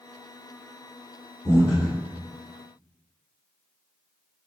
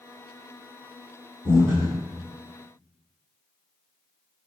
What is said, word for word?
Una.